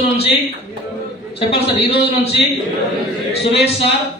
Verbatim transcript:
నుంచి చెప్పండి సార్, ఈ రోజు నుంచి సురేష్ సార్